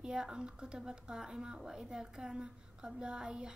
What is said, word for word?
ياء كتبت قائمة وإذا كان قبلها أي